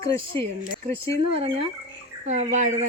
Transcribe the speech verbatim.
കൃഷിയുണ്ട്. കൃഷി എന്ന് പറഞ്ഞാൽ വാഴ